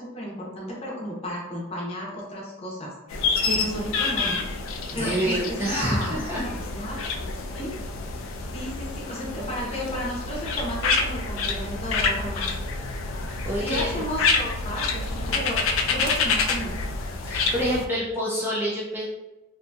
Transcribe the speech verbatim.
Superimportante, pero como para acompañar otras cosas, pero solito no. Pero que que sea que sea sí, sí, sí, sí, o sea, que para que para nosotros el tomate es como el complemento de algo más. Y le Oye, hacemos sopas y así, pero algo que no comemos. por ejemplo, el pozole, yo